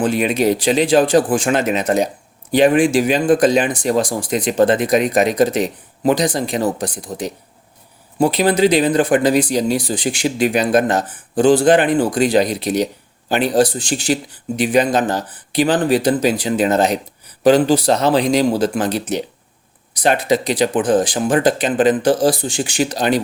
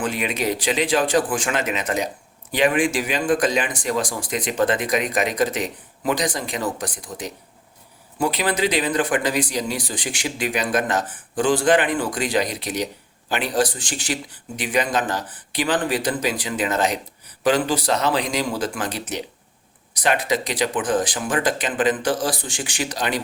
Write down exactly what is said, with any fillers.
अमोल येडगे चले जावच्या घोषणा देण्यात आल्या। यावेळी दिव्यांग कल्याण सेवा संस्थेचे पदाधिकारी कार्यकर्ते मोठ्या संख्येने उपस्थित होते। मुख्यमंत्री देवेंद्र फडणवीस यांनी सुशिक्षित दिव्यांगांना रोजगार आणि नोकरी जाहीर केली आहे आणि असुशिक्षित दिव्यांगांना किमान वेतन पेन्शन देणार आहेत, परंतु सहा महिने मुदत मागितली आहे। साठ टक्केच्या पुढे शंभर टक्क्यांपर्यंत असुशिक्षित आणि